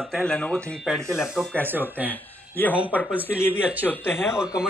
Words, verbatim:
हैं Lenovo ThinkPad के laptop कैसे होते हैं। ये होम पर्पज के लिए भी अच्छे होते हैं और कमर्शियल